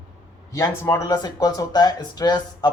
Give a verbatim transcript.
Young's modulus equals होता है stress